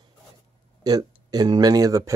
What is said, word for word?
it in many of the